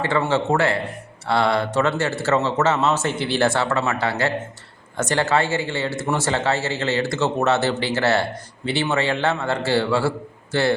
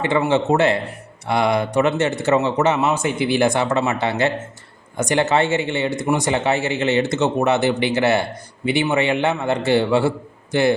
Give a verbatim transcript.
இருக்கிறவங்க கூட தொடர்ந்து எடுத்துக்கிறவங்க கூட அமாவாசை திதியில் சாப்பிட மாட்டாங்க. சில காய்கறிகளை எடுத்துக்கணும், சில காய்கறிகளை எடுத்துக்கக்கூடாது அப்படிங்கிற விதிமுறையெல்லாம் அதற்கு வகுத்து